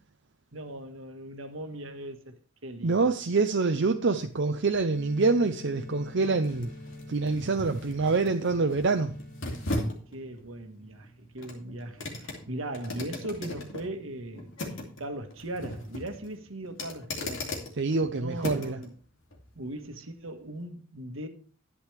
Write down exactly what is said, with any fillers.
No, no, una momia debe ser. Qué lindo. No, si esos yutos se congelan en invierno y se descongelan finalizando la primavera, entrando el verano. Qué buen viaje, qué buen viaje. Mirá, y eso que nos fue eh, Carlos Chiara. Mirá si hubiese sido Carlos Chiara. Te digo que no, mejor, mirá. Hubiese sido un